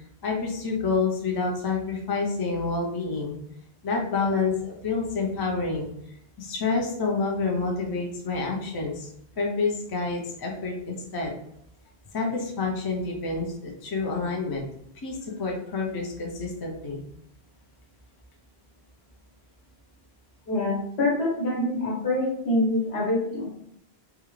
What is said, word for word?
I pursue goals without sacrificing well being. That balance feels empowering. Stress no longer motivates my actions, purpose guides effort instead. Satisfaction deepens through alignment. Peace supports progress consistently. Yes, purpose guided effort changes everything.